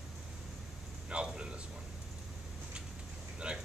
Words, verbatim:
Now I'll put in this one.